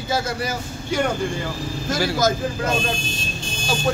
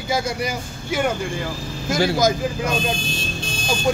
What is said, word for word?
क्या करने क्यों ना देने फिर भाषण बनाओ